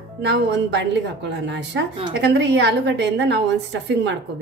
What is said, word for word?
ನಾವು ಒಂದು ಬಾಣಲಿಗೆ ಹಾಕೊಳ್ಳೋಣ ಆಶಾ, ಯಾಕಂದ್ರೆ ಈ ಆಲೂಗಡ್ಡೆಯಿಂದ ನಾವು ಒಂದು ಸ್ಟಫಿಂಗ್ ಮಾಡ್ಕೋಬೇಕು.